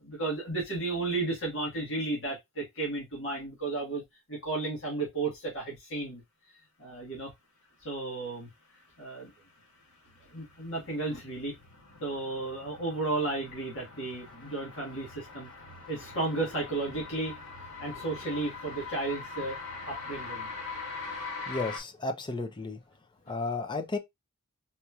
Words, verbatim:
because this is the only disadvantage really that, that came into mind, because I was recalling some reports that I had seen, uh, you know. So uh, nothing else really. So uh, overall, I agree that the joint family system is stronger psychologically and socially for the child's uh, upbringing. Yes, absolutely. Uh, I think